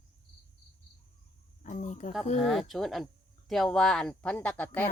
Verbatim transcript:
อันนี้ก็คือหาชุดอันเที่ยวว่าอันพันตะกะแตน